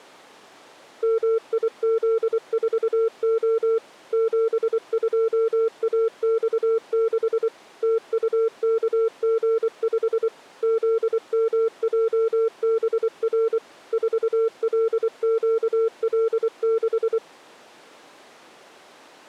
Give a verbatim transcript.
(no speech)